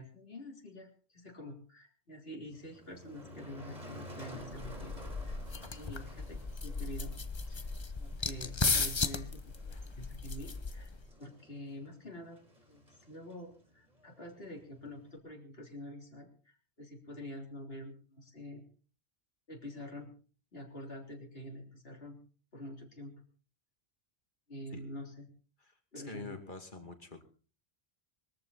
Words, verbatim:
Y así ya, ya sé cómo. Y así, y sí hay personas que de verdad que no pueden hacer conmigo. Y fíjate que sí he querido como que fortalecer ese tipo de actitudes aquí en mí, porque más que nada, pues luego, aparte de que, bueno, tú por ejemplo siendo visual, pues sí podrías no ver, no sé, el pizarrón y acordarte de que hay en el pizarrón por mucho tiempo. Y Sí, no sé, es pero que a mí me yo, pasa mucho.